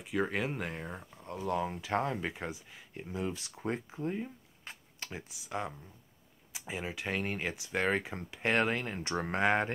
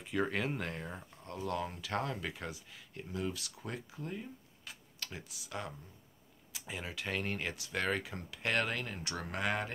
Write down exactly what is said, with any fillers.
you're in there a long time because it moves quickly. It's um, entertaining. It's very compelling and dramatic.